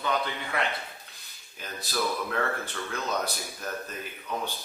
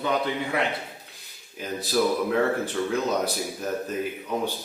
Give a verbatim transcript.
багато іммігрантів. And so Americans are realizing that they almost